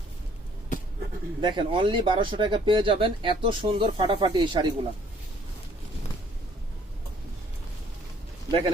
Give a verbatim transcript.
দেখেন অনলি বারোশো টাকা পেয়ে যাবেন এত সুন্দর ফাটাফাটি এই শাড়িগুলা। দেখেন